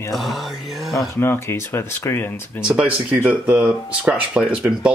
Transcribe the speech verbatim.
Yeah. Oh yeah. Marky Marky's where the screw ends have been. So basically, the the scratch plate has been bolted.